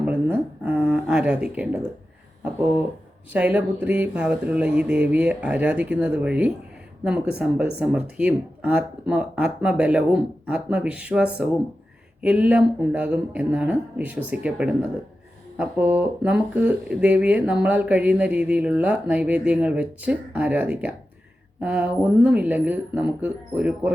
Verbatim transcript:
നമ്മളിന്ന് ആരാധിക്കേണ്ടത്. അപ്പോൾ ശൈലപുത്രി ഭാവത്തിലുള്ള ഈ ദേവിയെ ആരാധിക്കുന്നത് വഴി നമുക്ക് സമ്പൽ സമൃദ്ധിയും ആത്മ ആത്മബലവും ആത്മവിശ്വാസവും എല്ലാം ഉണ്ടാകും എന്നാണ് വിശ്വസിക്കപ്പെടുന്നത്. അപ്പോൾ നമുക്ക് ദേവിയെ നമ്മളാൽ കഴിയുന്ന രീതിയിലുള്ള നൈവേദ്യങ്ങൾ വെച്ച് ആരാധിക്കാം. ഒന്നുമില്ലെങ്കിൽ നമുക്ക് ഒരു